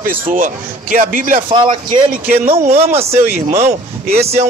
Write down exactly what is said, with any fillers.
pessoa, que a Bíblia fala que aquele que não ama seu irmão, esse é um